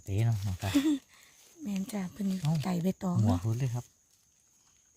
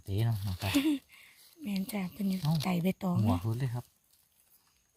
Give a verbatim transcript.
ตีเนาะน้องไก่แม่นจ้าเป็นไก่ใบตองหัวรุ้นเลยครับ